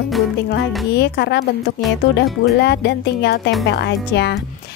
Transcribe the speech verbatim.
gunting lagi karena bentuknya itu udah bulat dan tinggal tempel aja.